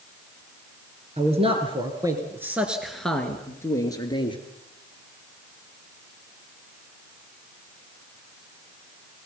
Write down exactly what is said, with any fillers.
I was not before acquainted with such kind of doings or danger.